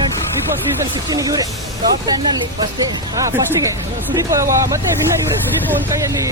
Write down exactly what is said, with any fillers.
Big boss season sixteen ಇವರೇ first ಗೆ ಸುದೀಪ್ ಮತ್ತೆ ವಿನ್ನರ್ ಇವರೇ. ಸುದೀಪ್ ಒಂದ್ ಕೈಯಲ್ಲಿ